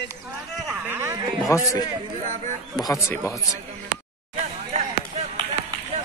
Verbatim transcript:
बहुत सी बहुत सी बहुत सी